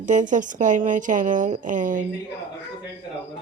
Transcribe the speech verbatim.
then subscribe my channel and